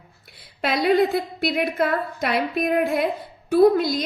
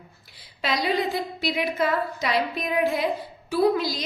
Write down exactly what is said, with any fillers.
पैलेओलिथिक period का time period है two million